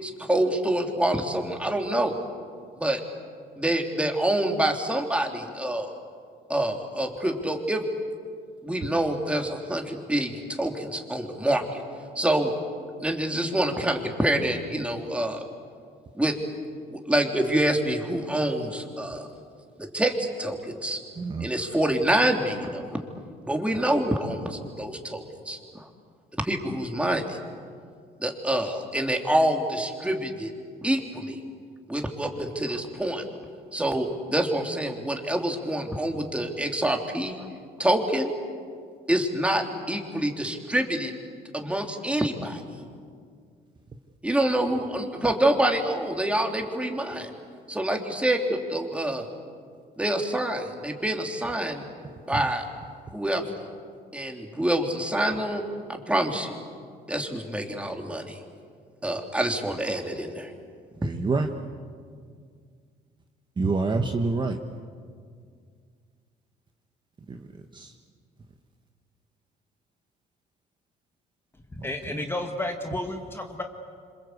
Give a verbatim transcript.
cold storage wallet somewhere. I don't know, but they they're owned by somebody. Uh, uh, uh, crypto. If we know there's a hundred billion tokens on the market, so then I just want to kind of compare that, you know, uh, with like if you ask me who owns uh, the Texas tokens, mm-hmm. and it's forty-nine million of them, but we know who owns those tokens. The people who's mining, the uh, and they all distributed equally with up until this point. So that's what I'm saying. Whatever's going on with the X R P token is not equally distributed amongst anybody. You don't know who, because nobody owns. They all they free mine. So like you said, crypto, uh, they assigned. They've been assigned by whoever. And whoever's assigned them, I promise you, that's who's making all the money. Uh, I just wanted to add it in there. Yeah, you're right. You are absolutely right. Do this. And, and it goes back to what we were talking about.